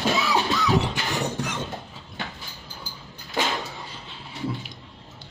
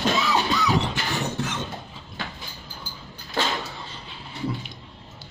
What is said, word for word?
(no speech)